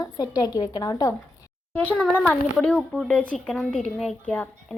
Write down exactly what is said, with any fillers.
സെറ്റാക്കി വെക്കണം കേട്ടോ. ശേഷം നമ്മൾ മഞ്ഞൾപ്പൊടി ഉപ്പിട്ട് ചിക്കൻ ഒന്ന് തിരുമ്മി വയ്ക്കുക.